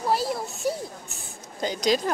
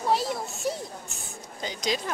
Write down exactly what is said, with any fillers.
whale seats. They did have